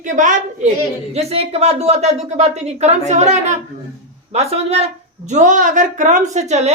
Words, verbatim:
के बाद एक, जैसे एक के बाद दो आता है, दो के बाद तीन, क्रम से हो रहा है ना, बात समझ में आ रहा है? जो अगर क्रम से चले